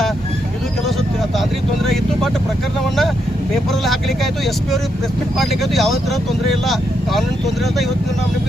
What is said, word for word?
ಇದು ಕೆಲವು ತಾಂತ್ರಿಕ ತೊಂದರೆ ಆಗಿತ್ತು. ಬಟ್ ಪ್ರಕರಣವನ್ನು ಪೇಪರಲ್ಲಿ ಹಾಕಲಿಕ್ಕಾಯಿತು, ಎಸ್ ಪಿ ಅವರು ಪ್ರೆಸ್ ಮೀಟ್ ಮಾಡಲಿಕ್ಕಾಯಿತು. ಯಾವುದೇ ಥರ ತೊಂದರೆ ಇಲ್ಲ, ಕಾನೂನು ತೊಂದರೆ ಅಂತ ಇವತ್ತು ನಾವು